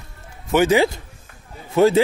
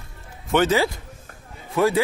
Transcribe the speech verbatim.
Foi dentro? Foi dentro?